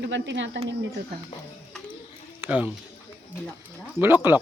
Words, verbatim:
Diba tinatanim nito tayo? Ang? Bulaklak. Bulaklak.